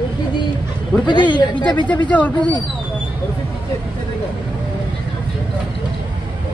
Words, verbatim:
उर्फी जी पीछे पीछे पीछे उर्फी जी